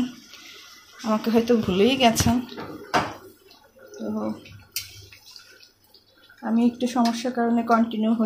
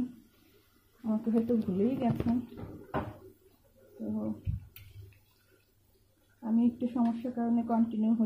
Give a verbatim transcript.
আমাকে হয়তো ভুলেই গেছেন। তো আমি একটু সমস্যার কারণে কন্টিনিউ